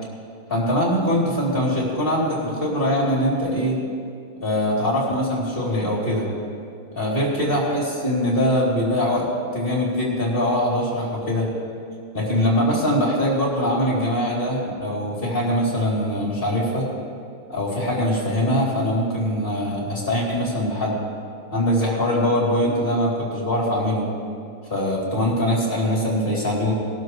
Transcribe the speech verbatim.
فانت مهما كنت، فانت مش هتكون عندك الخبرة يعني ان انت ايه، آه تعرفني مثلا في شغلي او كده. آه غير كده احس ان ده بيضيع وقت جامد جدا بقى، واقعد اشرح وكده. لكن لما مثلا بحتاج برضو العمل الجماعي ده، لو في حاجة مثلا مش عارفها او في حاجة مش فاهمها، فانا ممكن آه استعين مثلا بحد. عندك زي حوار الباوربوينت ده، ما كنتش بعرف اعمله، فكنت ممكن اسأل مثلا فيساعدوني.